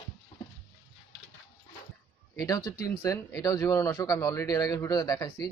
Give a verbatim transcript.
এটা হচ্ছে টিমসেন, এটাও জীবাণুনাশক। আমি অলরেডি এর আগের ভিডিওতে দেখাইছি।